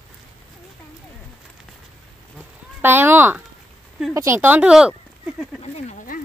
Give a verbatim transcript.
ไปมั้งก็เจ๋งต้นถูก